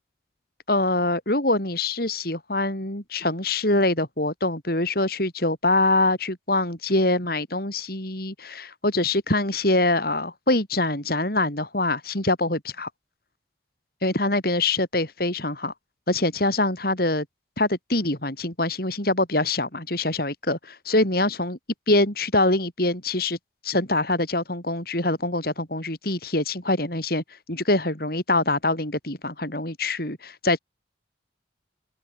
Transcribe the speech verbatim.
呃，如果你是喜欢城市类的活动，比如说去酒吧、去逛街、买东西，或者是看一些呃会展展览的话，新加坡会比较好，因为它那边的设备非常好，而且加上它的它的地理环境关系，因为新加坡比较小嘛，就小小一个，所以你要从一边去到另一边，其实乘搭它的交通工具，它的公共交通工具，地铁、轻快点那些，你就可以很容易到达到另一个地方，很容易去在